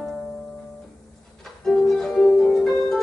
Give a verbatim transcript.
(no speech)